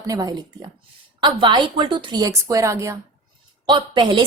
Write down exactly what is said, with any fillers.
आपने y लिख दिया। अब y equal to three x square आ गया और पहले